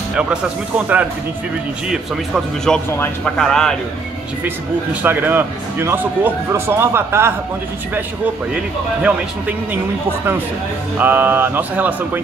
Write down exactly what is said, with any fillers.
É um processo muito contrário do que a gente vive hoje em dia, principalmente por causa dos jogos online pra caralho, de Facebook, Instagram, e o nosso corpo virou só um avatar onde a gente veste roupa, e ele realmente não tem nenhuma importância. A nossa relação com a